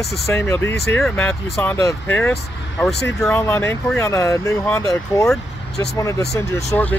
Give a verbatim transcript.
This is Samuel Dees here at Matthews Honda of Paris. I received your online inquiry on a new Honda Accord. Just wanted to send you a short video